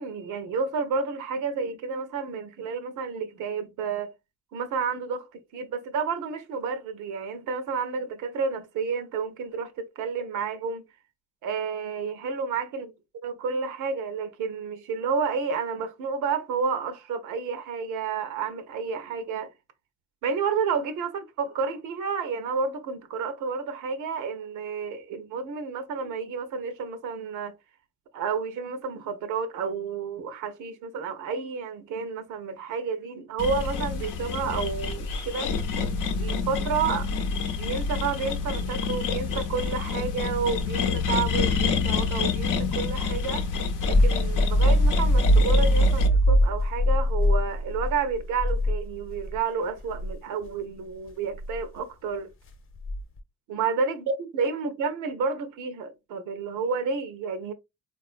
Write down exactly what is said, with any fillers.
يعني يوصل برضو لحاجة زي كده مثلا من خلال مثلا الاكتئاب، آه، ومثلا عنده ضغط كتير. بس ده برضو مش مبرر. يعني انت مثلا عندك دكاترة نفسية، انت ممكن تروح تتكلم معاهم، آه يحلوا معاك المشكلة وكل حاجة. لكن مش اللي هو ايه، انا مخنوق بقى فهو اشرب اي حاجة، اعمل اي حاجة. مع اني برضه لو جيتي مثلا تفكري فيها، يعني انا برضه كنت قرأت برضه حاجة ان المدمن مثلا لما يجي مثلا يشرب مثلا او يشم مثلا مخدرات او حشيش مثلا او ايا كان مثلا من الحاجة دي، هو مثلا بيشربها او كده لفترة، بينسى بقى، بينسى مشاكله، بينسى كل حاجة، وبينسى تعبه، وبينسى وضعه، وبينسى كل حاجة. لكن لغاية مثلا ما السيجارة دي مثلا تخلص أو حاجة، هو الوجع بيرجع له تاني، وبيرجع له أسوأ من الأول، وبيكتئب أكتر. ومع ذلك برضه تلاقيه مكمل برضه فيها. طب اللي هو ليه يعني؟